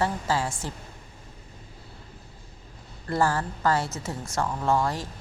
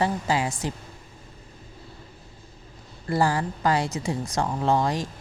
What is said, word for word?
ตั้งแต่สิบล้านไปจนถึงสองร้อย